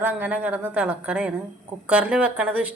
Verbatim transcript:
അതങ്ങനെ കിടന്ന് തിളക്കണേണ്. കുക്കറിൽ വെക്കണത്